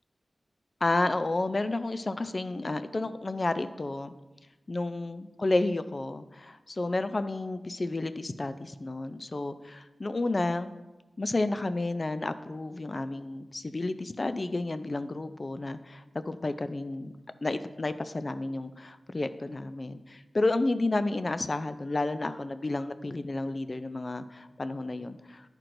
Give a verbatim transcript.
Ah, oo meron akong isang kasing, ah, ito nung nangyari ito nung kolehiyo ko. So meron kaming feasibility studies nun. So nung una, masaya na kami na na-approve yung aming feasibility study ganyan bilang grupo na tagumpay kaming nai naipasa namin yung proyekto namin. Pero ang hindi namin inaasahan dun lalo na ako na bilang napili nilang leader ng mga panahon na yun.